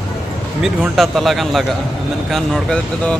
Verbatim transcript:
mid घंटा तला गान लगा मेनखान नोड़ कते दो